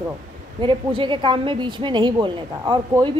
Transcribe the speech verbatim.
मेरे पूजे के काम में बीच में नहीं बोलने का, और कोई भी